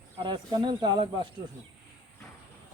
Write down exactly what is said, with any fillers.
আর এসকানেল তাহলে বাস্টু